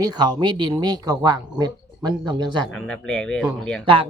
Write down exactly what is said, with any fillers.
มีเขามีดินมีกระว่างเม็ดมันต้องจังซั่นอันดับแรกเลยต้องเลี้ยงกาก